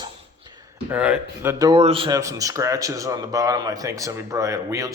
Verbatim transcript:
All right, the doors have some scratches on the bottom. I think somebody probably had a wheelchair